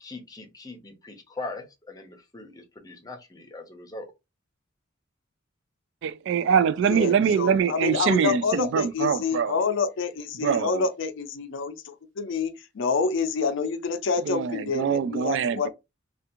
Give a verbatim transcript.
keep, keep, keep, we preach Christ, and then the fruit is produced naturally as a result. Hey, hey Alex, let me, yeah, let me, so, let me, I mean, hey, Simeon, hold up, bro, bro, Izzy, bro. hold up there, Izzy, bro. hold up there, Izzy. No, he's talking to me. No, Izzy, I know you're gonna try to jump in there. Go, go ahead.